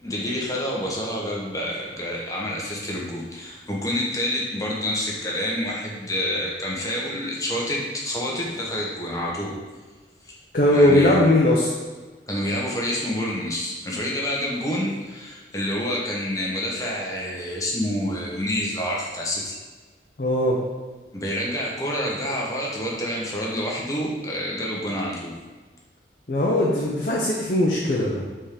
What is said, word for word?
ديلي خدها وبصلها جاب جا- عمل اسيست للجون. والجون التالت برضه نفس الكلام، واحد آه، كان فاول اتشاطت خبطت دخلت جون على طول. كانوا بيلعبوا يعني مين اصلا؟ كانوا بيلعبوا فريق اسمه بورنموث، الفريق ده بقى جاب جون اللي هو كان مدافع آه، اسمه آه، نونيز لو عارف بتاع السيتي. اه بيرجع الكورة رجعها غلط، الواد طلع انفراد لوحده آه، جاله الجون على طول. ما هو الدفاع السيتي فيه مشكله ده.